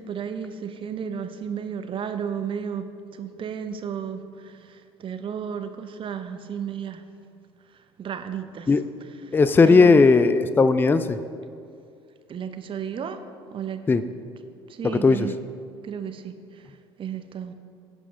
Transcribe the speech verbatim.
Por ahí ese género así medio raro, medio suspenso, terror, cosas así medias raritas. ¿Es serie estadounidense? ¿La que yo digo? ¿O la que... Sí, sí, lo que tú dices. Creo que sí, es de Estados Unidos.